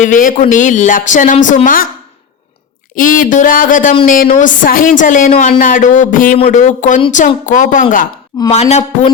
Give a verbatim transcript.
వివేకుని లక్షణం సుమా. ఈ దురాగతం నేను సహించలేను అన్నాడు భీముడు కొంచెం కోపంగా. మన పుణ్య